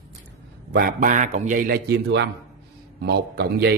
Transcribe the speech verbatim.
và ba cọng dây livestream thu âm, một cọng dây